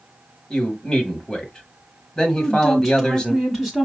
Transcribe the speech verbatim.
You needn't wait." Then he followed the others and